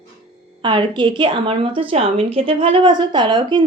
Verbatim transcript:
আর কে কে আমার মতো চাউমিন খেতে ভালোবাসো তারাও কিন্তু